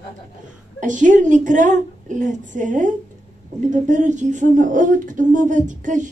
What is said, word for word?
השיר נקרא לצאת, הוא מדבר על שאיפה מאוד קדומה ועתיקה